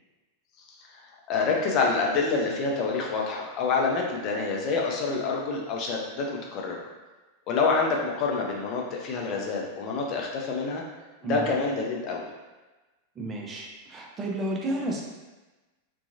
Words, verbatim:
آآ ركّز على الأدلة اللي فيها تواريخ واضحة أو علامات إدارية زي آثار الأرجل أو شهادات متكررة، ولو عندك مقارنة بين مناطق فيها الغزال ومناطق اختفى منها ده إمم، كمان دليل قوي. ماشي. طيب لو الجهة